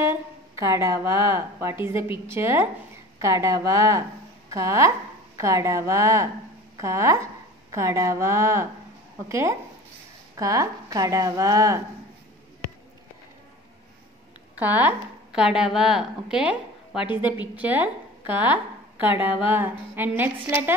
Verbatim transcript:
Kadava. What is the picture? Kadava. Ka Kadava. Ka Kadava. Okay. Ka Kadava. Ka Kadava. Okay. What is the picture? Ka Kadava. And next letter.